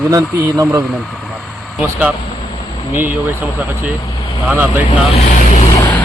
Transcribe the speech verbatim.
विनंती ही नम्र विनंती तुम्हाला. नमस्कार, मी योगेश समोसाकाचे राहणार दैठणा.